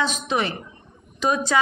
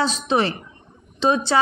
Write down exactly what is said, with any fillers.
असतोय तो चा